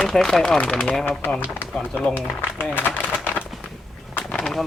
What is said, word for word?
ใช้ไฟอ่อนกว่านี้ครับก่อนก่อนจะลงแป้งนะ